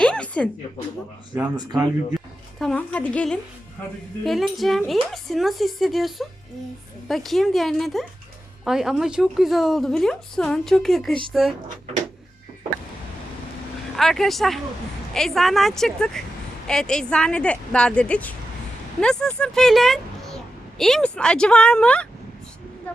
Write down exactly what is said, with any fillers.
İyi misin? Yalnız kalbim... Tamam hadi gelin. Hadi gidelim. Pelinciğim iyi misin? Nasıl hissediyorsun? İyisin. Bakayım diğerine de. Ay ama çok güzel oldu biliyor musun? Çok yakıştı. Arkadaşlar eczaneden çıktık. Evet eczanede daha dedik. Nasılsın Pelin? İyi. İyi misin? Acı var mı?